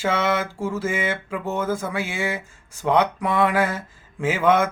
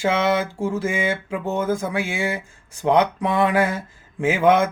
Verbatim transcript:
சாத் குருதே பிரபோத சமயே ஸ்வாத்மான Mewat